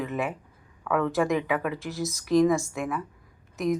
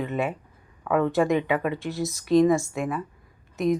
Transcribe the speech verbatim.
चिरला आहे. अळूच्या देठाकडची जी स्किन असते ना ती